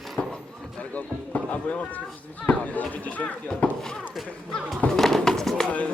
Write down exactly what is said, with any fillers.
Albo ja mam takie przyzwyczajenie, dziewięćdziesiątki, ale...